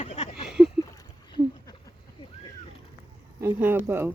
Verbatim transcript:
Ang haba oh.